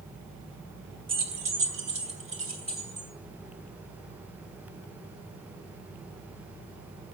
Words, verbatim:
(no speech)